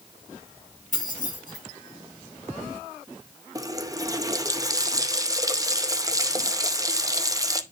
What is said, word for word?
(no speech)